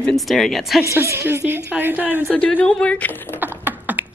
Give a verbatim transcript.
I've been staring at text messages the entire time, and so doing homework.